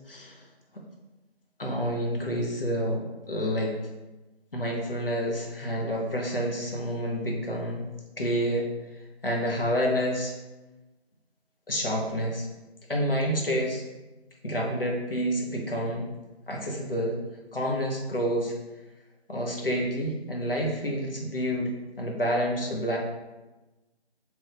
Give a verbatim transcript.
uh, increase uh, like mindfulness and uh, presence moment become clear and awareness sharpness and mind stays grounded peace become accessible calmness grows uh, steadily and life feels viewed and balanced black